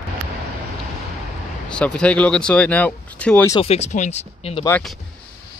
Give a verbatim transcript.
So if we take a look inside now, two ISOFIX points in the back.